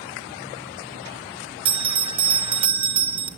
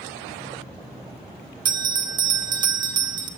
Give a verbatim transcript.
(no speech)